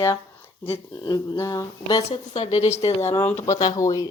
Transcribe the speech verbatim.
ਆ। ਵੈਸੇ ਤਾਂ ਸਾਡੇ ਰਿਸ਼ਤੇਦਾਰਾਂ ਨੂੰ ਤਾਂ ਪਤਾ ਹੋਈ